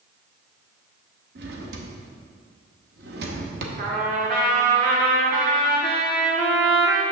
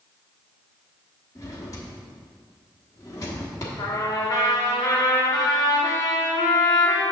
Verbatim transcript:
(no speech)